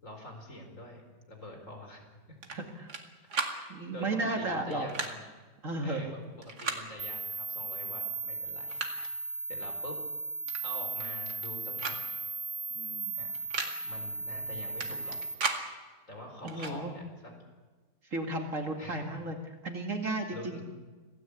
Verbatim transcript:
รอฟังเสียงด้วยระเบิดเปล่าวะโดยไม่น่าปกติจะหรอกมันจะยังเอเอออปกติมันจะยังครับสองร้อยวัตต์ไม่เป็นไรเสร็จแล้วปุ๊บเอาออกมาดูสักพักอืมอ่ะมันน่าจะยังไม่สุกหรอกแต่ว่าขอโอ้บโหขอบเนี่ยสักฟิลทำไปลุ้นไปมากเลย อันนี้ง่ายๆจจนริง